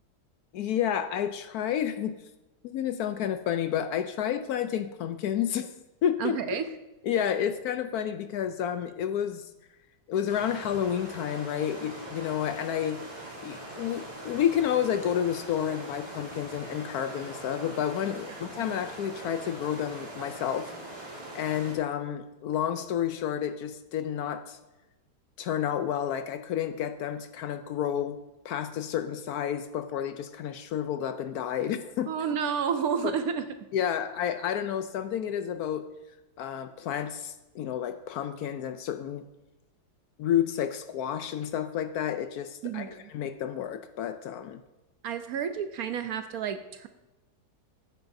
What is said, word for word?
Yeah, I tried it's gonna sound kind of funny, but I tried planting pumpkins. Okay. Yeah, it's kind of funny because um it was it was around Halloween time, right? We, you know, and I w- we can always like go to the store and buy pumpkins and, and carve them and stuff. But one one time I actually tried to grow them myself. And um long story short, it just did not turn out well. Like I couldn't get them to kind of grow past a certain size before they just kind of shriveled up and died. Oh no. Yeah, I I don't know, something it is about uh plants, you know, like pumpkins and certain roots like squash and stuff like that. It just I couldn't make them work. But um I've heard you kind of have to like